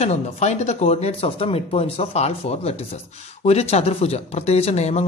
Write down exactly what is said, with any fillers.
ഒന്ന് find the coordinates of the mid points of all four vertices. ഒരു ചതുർഭുജ പ്രത്യേകിച്ച് നിയമങ്ങൾ